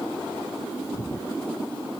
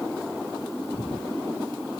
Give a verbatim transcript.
(no speech)